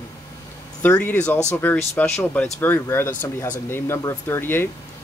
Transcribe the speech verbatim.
thirty-eight is also very special, but it's very rare that somebody has a name number of thirty-eight.